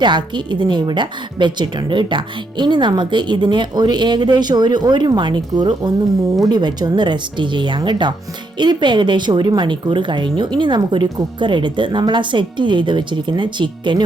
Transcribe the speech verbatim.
സെറ്റാക്കി ഇതിനെ ഇവിടെ വെച്ചിട്ടുണ്ട് കേട്ടോ. ഇനി നമുക്ക് ഇതിനെ ഒരു ഏകദേശം ഒരു ഒരു മണിക്കൂർ ഒന്ന് മൂടി വെച്ച് ഒന്ന് റെസ്റ്റ് ചെയ്യാം കേട്ടോ. ഇതിപ്പോൾ ഏകദേശം ഒരു മണിക്കൂർ കഴിഞ്ഞു. ഇനി നമുക്കൊരു കുക്കർ എടുത്ത് നമ്മൾ ആ സെറ്റ് ചെയ്ത് വെച്ചിരിക്കുന്ന ചിക്കനും